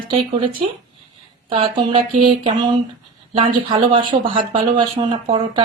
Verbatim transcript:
টাই করেছি। তা তোমরা কে কেমন লাঞ্চ ভালোবাসো, ভাত ভালোবাসো না পরোটা